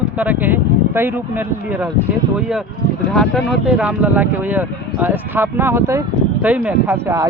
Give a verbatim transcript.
करे के कई रूप में ले रहा है। तो वही उद्घाटन होते रामलला के वही स्थापना होते तई में खास